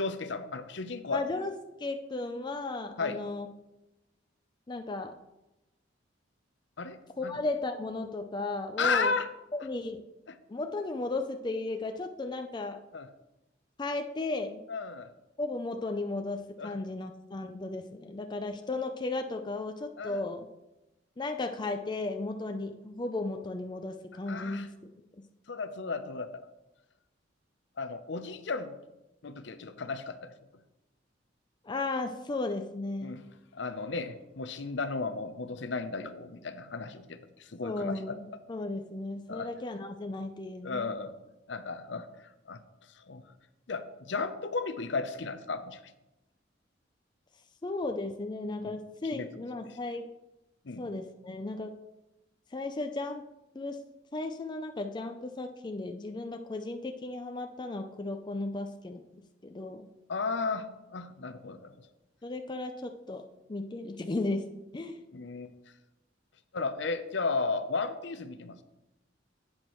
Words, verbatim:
丈介さん、あの主人公は。あ、丈介くんは、はい、あの、なんか、あれ壊れたものとかを元に、元に戻すというか、ちょっとなんか変えて、ほぼ元に戻す感じのスタンドですね。だから人の怪我とかをちょっとなんか変えて、元に、ほぼ元に戻す感じに作るんです。そうだ、そうだ、そうだった。あの、おじいちゃんの時はちょっと悲しかったです。ああ、そうですね。うん、あのね、もう死んだのはもう戻せないんだよみたいな話をしてた時、すごい悲しかった。そうですね。それだけは直せないっていう。うん。なんか、あ、そう。じゃあ、ジャンプコミック意外と好きなんですか、もしかして。そうですね。なんか、つい、まあ、最、そうですね。なんか、最初ジャンプ、最初のなんかジャンプ作品で自分が個人的にハマったのは黒子のバスケなんですけど。ああ、あ、なるほど、なるほど。それからちょっと見てるって感じです。うん。そしたら、え、じゃあ、ワンピース見てます？